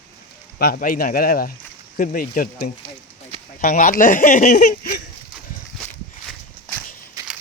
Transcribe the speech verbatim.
ไปไปอีกหน่อยก็ได้ไปขึ้นไปอีกจุดหนึ่งทางลัดเลย